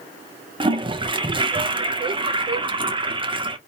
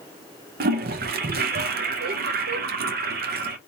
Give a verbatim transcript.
(no speech)